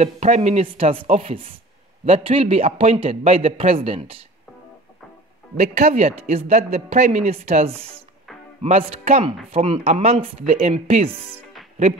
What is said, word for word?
the Prime Minister's office that will be appointed by the President. The caveat is that the Prime Ministers must come from amongst the M Ps